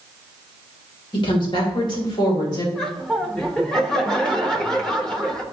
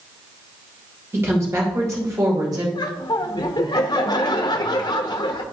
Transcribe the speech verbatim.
He comes backwards and forwards every